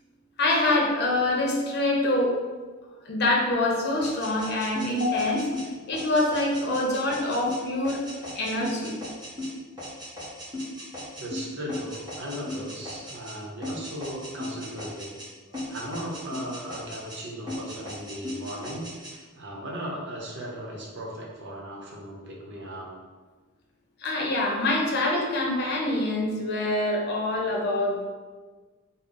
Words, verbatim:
I had a ristretto that was so strong and intense. It was like a jolt of pure energy. Ristretto, I love those. Uh, they are so concentrated. I'm more of a, a cappuccino person in the morning, uh, but a, a ristretto is perfect for an afternoon pick me up. Ah, yeah, my travel companions were all about